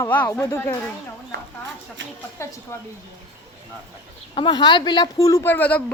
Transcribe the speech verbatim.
વાહ બધું કર્યું આમાં. હા પેલા ફૂલ ઉપર બધો